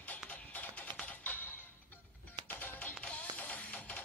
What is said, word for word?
(no speech)